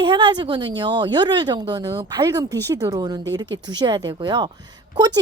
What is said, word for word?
해가지고는요 열흘 정도는 밝은 빛이 들어오는데 이렇게 두셔야 되고요. 꽃이